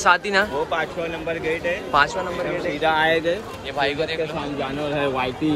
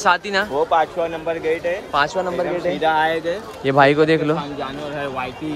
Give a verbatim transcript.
साथ ही ना वो पांचवा नंबर गेट है, पांचवा नंबर गेट है, सीधा आएगा। ये भाई को देख लो, जानवर है, व्हाइटी